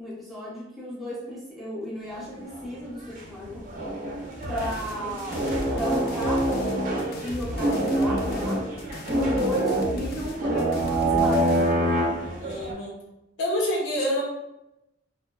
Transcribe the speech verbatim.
um episódio que os dois precisam, o Inuyasha precisa do seu irmão pra colocar e jogar e depois o vídeo Eu não, eu não cheguei, eu não,